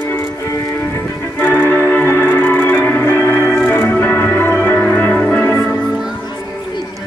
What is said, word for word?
(no speech)